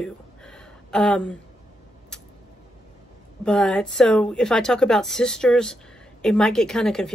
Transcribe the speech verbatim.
Um, but so if I talk about sisters, it might get kind of confusing.